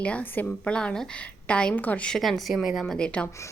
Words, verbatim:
ഇല്ല, സിമ്പിളാണ്. ടൈം കുറച്ച് കൺസ്യൂം ചെയ്താൽ മതി കേട്ടോ.